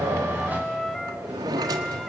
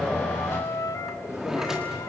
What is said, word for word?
(no speech)